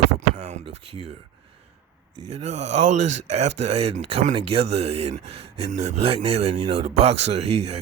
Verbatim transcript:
for pound of cure. You know, all this after and coming together in in the black neighborhood, you know, the boxer, he